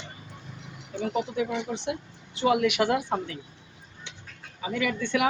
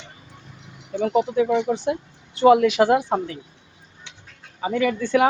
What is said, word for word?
এবং কততে ক্রয় করছে চুয়াল্লিশ হাজার সামথিং। আমি রেট দিছিলাম